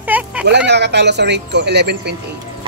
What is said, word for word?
Walang nakakatalo sa rate ko, eleven point eight.